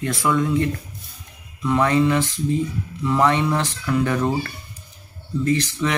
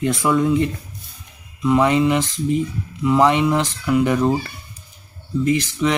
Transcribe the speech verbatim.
we are solving it. Minus b minus under root b square